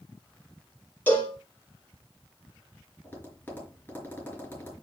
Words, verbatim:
(no speech)